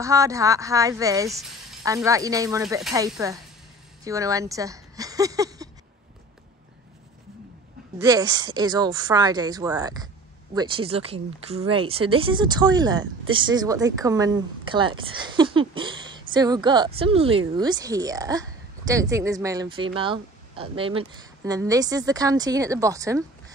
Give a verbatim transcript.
Hard hat, high vis, and write your name on a bit of paper if you want to enter. This is all Friday's work, which is looking great. So this is a toilet. This is what they come and collect. So we've got some loos here. Don't think there's male and female at the moment. And then this is the canteen at the bottom.